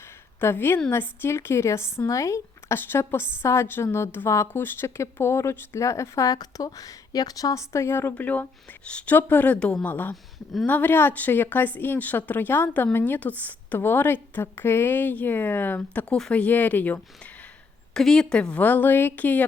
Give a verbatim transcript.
Та він настільки рясний, а ще посаджено два кущики поруч для ефекту, як часто я роблю. Що передумала? Навряд чи якась інша троянда мені тут створить такий, таку феєрію. Квіти великі,